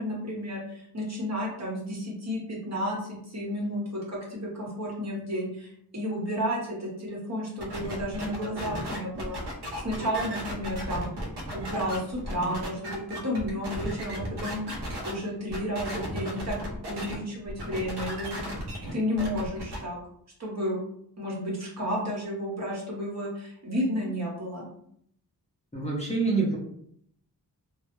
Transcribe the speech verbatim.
например, начинать там с десяти-пятнадцати минут, вот как тебе комфортнее в день, и убирать этот телефон, чтобы его даже на глазах не было. Сначала, например, там убрала с утра, может быть, потом днем вечером, а потом уже три раза в день. И так увеличивать время. Или ты не можешь так, чтобы, может быть, в шкаф даже его убрать, чтобы его видно не было. Вообще я не